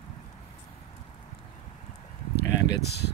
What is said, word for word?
and it's